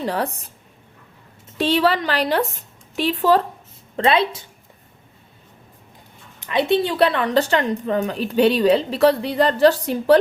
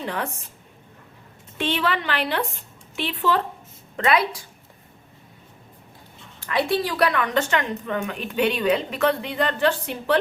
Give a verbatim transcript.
minus T one minus T four, right? I think you can understand it very well because these are just simple